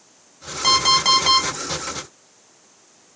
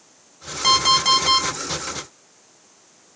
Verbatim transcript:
(no speech)